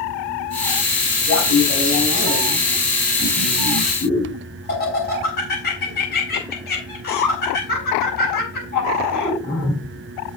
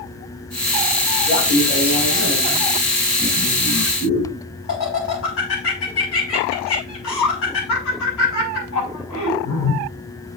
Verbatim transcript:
(no speech)